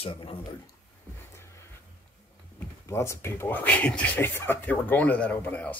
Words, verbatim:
seven hundred. Lots of people who came today thought they were going to that open house.